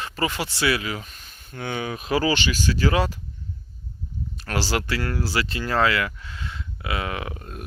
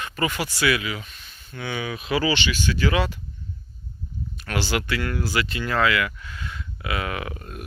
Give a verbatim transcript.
Про фацелію. Хороший сидірат, затіняє